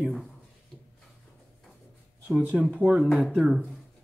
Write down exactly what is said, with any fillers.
you. So it's important that they're